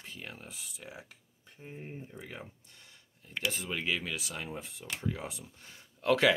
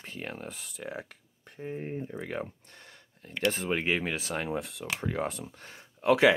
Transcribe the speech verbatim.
Piano Stack Pay. There we go. This is what he gave me to sign with, so pretty awesome. Okay.